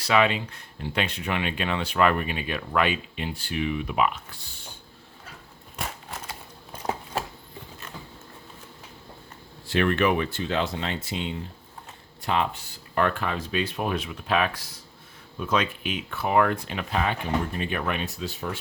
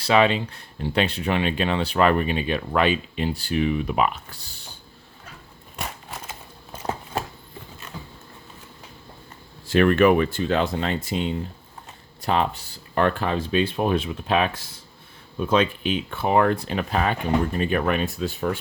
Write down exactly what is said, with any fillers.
exciting. And thanks for joining again on this ride. We're going to get right into the box. So here we go with two thousand nineteen Topps Archives Baseball. Here's what the packs look like. Eight cards in a pack, and we're going to get right into this first